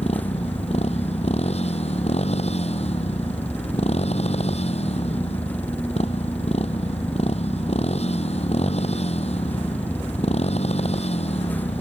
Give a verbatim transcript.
(no speech)